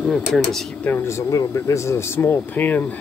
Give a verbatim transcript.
I'm going to turn this heat down just a little bit. This is a small pan.